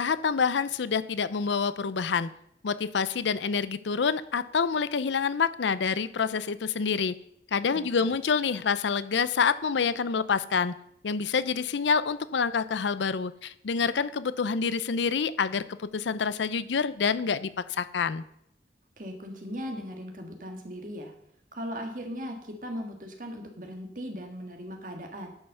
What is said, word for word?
Usaha tambahan sudah tidak membawa perubahan, motivasi dan energi turun atau mulai kehilangan makna dari proses itu sendiri. Kadang juga muncul nih rasa lega saat membayangkan melepaskan, yang bisa jadi sinyal untuk melangkah ke hal baru. Dengarkan kebutuhan diri sendiri agar keputusan terasa jujur dan nggak dipaksakan. Oke, kuncinya dengerin kebutuhan sendiri ya. Kalau akhirnya kita memutuskan untuk berhenti dan menerima keadaan,